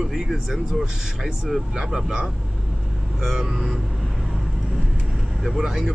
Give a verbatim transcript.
Regel, Sensor, Scheiße, bla bla bla. Ähm, der wurde eingebaut.